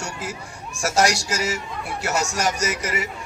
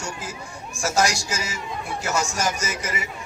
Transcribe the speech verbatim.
की सताइश करे, उनकी हौसला अफजाई करे।